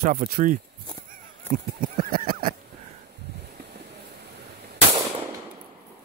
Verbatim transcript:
Off a tree.